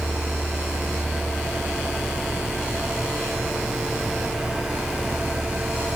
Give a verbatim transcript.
(no speech)